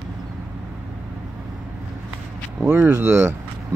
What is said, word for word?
Where's the